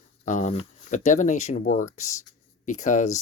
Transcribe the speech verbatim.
Um, but divination works because